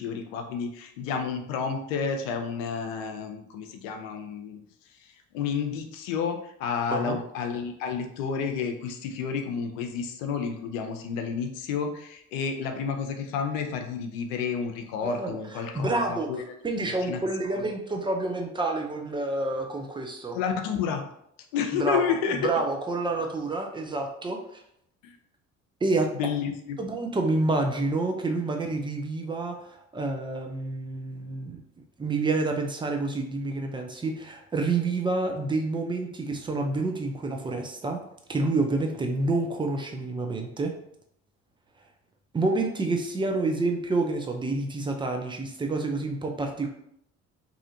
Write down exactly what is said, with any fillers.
migliori qua, quindi diamo un prompt, cioè un come si chiama, un un indizio Ah-ah. alla al al lettore che questi fiori comunque esistono, li includiamo sin dall'inizio e la prima cosa che fanno è fargli rivivere un ricordo, Ah, un qualcosa, bravo! oppure Quindi c'è un un'azione. collegamento proprio mentale con con Con questo. la natura. Bravo, bravo, con la natura, esatto. E a questo Bellissimo. punto mi immagino che lui magari riviva, ehm, mi viene da pensare così, dimmi che ne pensi, riviva dei momenti che sono avvenuti in quella foresta, che lui ovviamente non conosce minimamente. Momenti che siano esempio, che ne so, dei riti satanici, ste cose così un po' parti